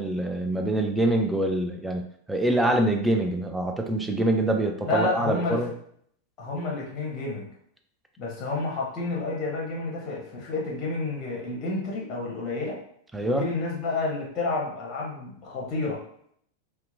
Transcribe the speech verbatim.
ال- ما بين الجيمنج وال يعني ايه اللي اعلى من الجيمنج؟ اعتقد مش الجيمنج ده لا بيتطلب لا اعلى هما ال... بفرق. هما الاتنين جيمنج، بس هما حاطين الايديا بقى الجيمنج ده في في فئة الجيمنج الانتري او القليلة، ودي ايوه. للناس بقى اللي بتلعب العاب خطيرة.